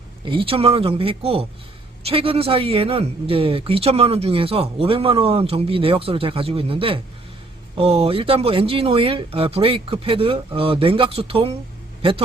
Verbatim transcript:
이천만 원 정비했고, 최근 사이에는 이제 그 이천만 원 중에서 오백만 원 정비 내역서를 제가 가지고 있는데, 어, 일단 뭐 엔진 오일, 어, 브레이크 패드, 어, 냉각수통,